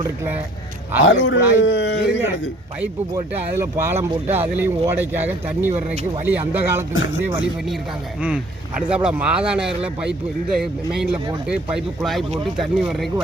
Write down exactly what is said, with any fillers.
இருக்குல்ல பைப்பு போட்டு அதுல பாலம் போட்டு அதுலயும் ஓடைக்காக தண்ணி வர்றதுக்கு வழி அந்த காலத்துல இருந்தே வழி பண்ணியிருக்காங்க. அடுத்தாப்புல மாதா நகர்ல பைப்பு இந்த மெயின்ல போட்டு பைப்பு குழாய் போட்டு தண்ணி வர்றதுக்கு